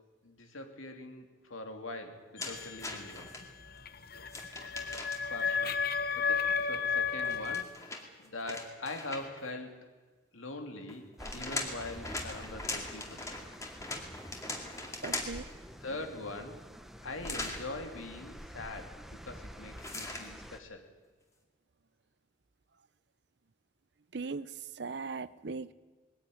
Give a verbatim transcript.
disappearing for a while without telling anyone. Faster. Okay, so the second one, that I have felt lonely even while surrounded by people. Okay. Third one, I enjoy being sad because it makes me feel special. Being sad make